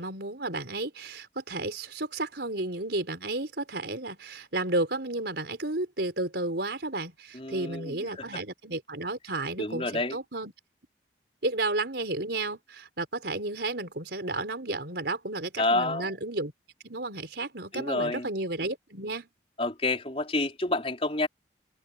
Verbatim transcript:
Mong muốn là bạn ấy có thể xuất xuất sắc hơn gì những gì bạn ấy có thể là làm được á, nhưng mà bạn ấy cứ từ từ từ quá đó bạn. Thì mình Ừm. nghĩ là có thể là cái việc mà đối thoại nó Đúng cũng rồi sẽ đấy. tốt hơn. Biết đâu lắng nghe hiểu nhau và có thể như thế mình cũng sẽ đỡ nóng giận và đó cũng là cái cách mình nên Đó. ứng dụng những cái mối quan hệ khác nữa. Đúng Cám ơn bạn rất rồi. là nhiều vì đã giúp mình nha. Ô kê, không có chi. Chúc bạn thành công nha.